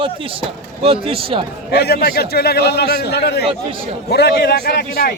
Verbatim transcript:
পঁচিশশো পঁচিশশো এই যে ভাই চলে গেল লড়াই লড়াই ঘোড়া কি রাখা রাখি নাই